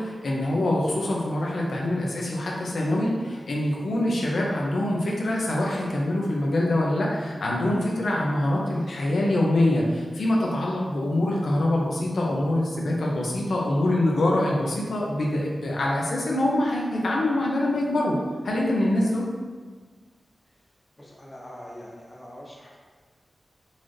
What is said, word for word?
إن هو وخصوصًا في مراحل التعليم الأساسي وحتى الثانوي، إن يكون الشباب عندهم فكرة سواء هيكمّلوا في المجال ده والّا لأ، عندهم فكرة عن مهارات الحياة اليومية فيما تتعلق بأمور الكهربا البسيطة، أمور السباكة البسيطة، أمور النجارة البسيطة بد ب على أساس إن هم هيتعاملوا مع ده لمّا يكبروا. هل أنت من الناس دول؟ بُص، أنا يعني أنا أرشّح